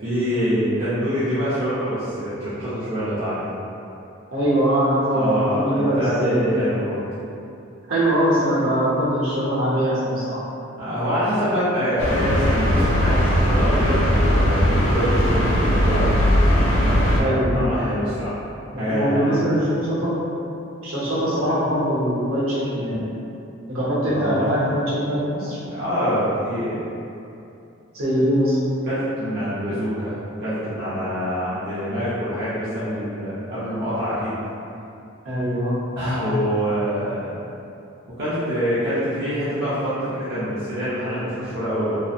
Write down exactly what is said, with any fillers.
في التندوري دي بقى شاورما بس مشطشطة شوية قطع. ايوه اه عارفها اه التندوري دي بس. دي حلوة برضه. حلوة اه بس انا بفضل الشاورما العادية احسن بصراحة. آه، هو على حسب بقى انت يعني مثلا لو انت بتجرب الشاورما في البيت او لا. ايوه طعمها حلو الصراحة. وبالنسبة اه. للشطشطة، الشطشطة الصراحة بفضل الفرايد تشيكن يعني. جربت انت اه. انواع الفرايد تشيكن هنا في مصر؟ آه، كتير. زي ايه مثلا؟ كلت من عند بازوكا، وكلت من على عند ماك والحاجات دي، بس قبل قبل المقاطعة أكيد. ايوه و... وكلت كلت في حتة بقى في طنطا كده كان، بس هي المحلات مش مشهورة أوي بقى.